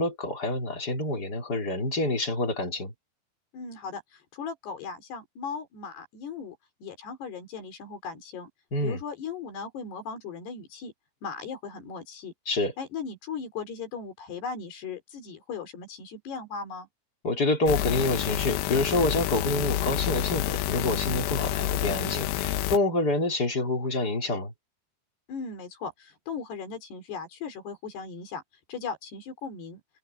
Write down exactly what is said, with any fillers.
除了狗，还有哪些动物也能和人建立深厚的感情？嗯，好的。除了狗呀，像猫、马、鹦鹉也常和人建立深厚感情。比如嗯，说，鹦鹉呢会模仿主人的语气，马也会很默契。是，哎，那你注意过这些动物陪伴你时，自己会有什么情绪变化吗？我觉得动物肯定有情绪，比如说我家狗会因为我高兴而兴奋，如果我心情不好，它会变安静。动物和人的情绪会互相影响吗？嗯，没错，动物和人的情绪啊，确实会互相影响，这叫情绪共鸣。